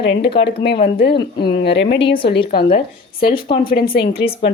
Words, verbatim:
ரெண்டு கார்டுக்குமே வந்து ரெமெடியும் சொல்லியிருக்காங்க. செல்ஃப் கான்ஃபிடென்ஸை இன்க்ரீஸ் பண்ணுற